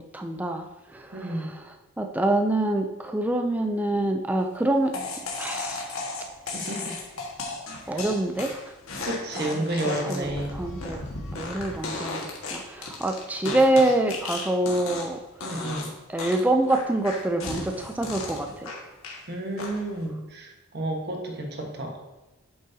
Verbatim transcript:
못한다. 음. 아, 나는 그러면은 아 그러면 어려운데? 그치, 은근히 어렵네. 뭐를 만들어야겠다. 아, 집에 가서 음. 앨범 같은 것들을 먼저 찾아볼 것 같아. 음, 어, 그것도 괜찮다.